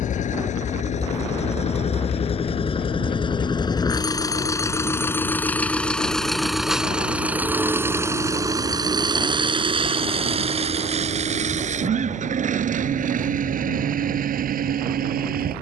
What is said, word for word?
(no speech)